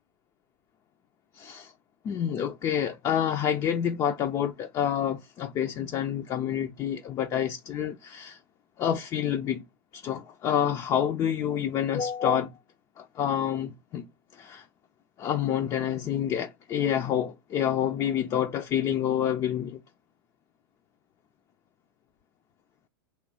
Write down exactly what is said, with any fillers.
Hmm, okay, uh, I get the part about uh, uh, patience and community, but I still uh, feel a bit stuck. Uh, how do you even uh, start um, uh, mountainizing a, a, ho- a hobby without a feeling overwhelmed?